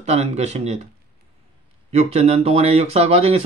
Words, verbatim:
있었다는 것입니다. 육천 년 동안의 역사 과정에서